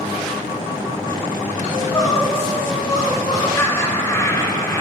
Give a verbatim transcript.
(no speech)